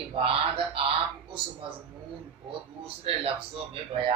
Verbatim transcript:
बाद आप उस मजमून को दूसरे लफ्जों में बयान